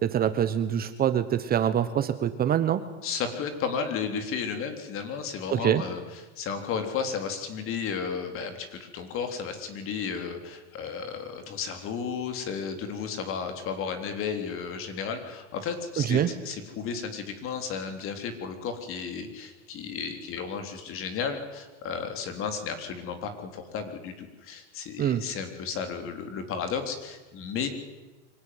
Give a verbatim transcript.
Peut-être à la place d'une douche froide, peut-être faire un bain froid, ça peut être pas mal, non? Ça peut être pas mal, l'e l'effet est le même finalement, c'est vraiment, OK. heu, c'est encore une fois, ça va stimuler, heu, bah, un petit peu tout ton corps, ça va stimuler, heu heu, ton cerveau, c'est de nouveau ça va tu vas avoir un éveil, heu, général. En fait, c'est OK. c'est prouvé scientifiquement, ça a un bienfait pour le corps qui est qui est qui est vraiment juste génial, heu, seulement ce n'est absolument pas confortable du tout. C'est Mmh. c'est un peu ça le le le paradoxe, mais